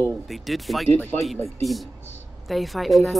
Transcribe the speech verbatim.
They did fight, they did like, fight demons. like demons. They fight they for their